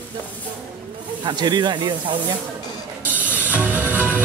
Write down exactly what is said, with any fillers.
Hạn chế đi ra đi đằng sau nhé.